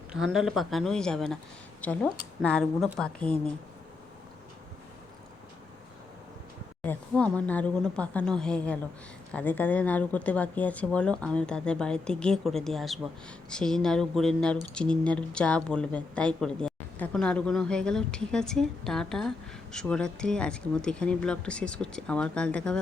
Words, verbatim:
ঠান্ডা হলে পাকানোই যাবে না। চলো নাড়ুগুলো পাকিয়ে নিই। দেখো আমার নাড়ুগুলো পাকানো হয়ে গেল। কাদের কাদের নাড়ু করতে বাকি আছে বলো, আমি তাদের বাড়িতে গিয়ে করে দিয়ে আসবো। সিঁড়ি নাড়ু, গুড়ের নাড়ু, চিনির নাড়ু যা বলবে তাই করে দিয়ে। দেখো নাড়ুগুলো হয়ে গেল। ঠিক আছে, টাটা, শুভরাত্রি। আজকের মতো এখানেই ব্লগটা শেষ করছি। আবার কাল দেখাবে।